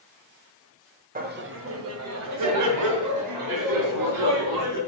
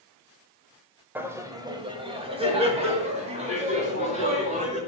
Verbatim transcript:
(no speech)